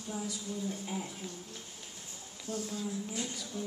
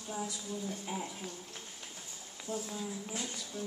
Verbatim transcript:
Guys wouldn't at him. But my next